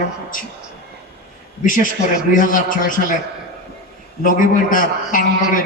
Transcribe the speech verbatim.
করছি। বিশেষ করে দুই হাজার ছয় সালে নগিবইটা পানবাড়ির